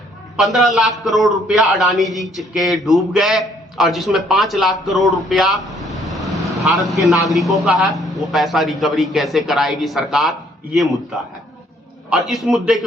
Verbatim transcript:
पंद्रह लाख करोड़ रुपया अडानी जी के डूब गए और जिसमें पांच लाख करोड़ रुपया भारत के नागरिकों का है। वो पैसा रिकवरी कैसे कराएगी सरकार, ये मुद्दा है। और इस मुद्दे के